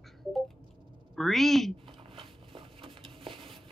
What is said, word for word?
Breathe.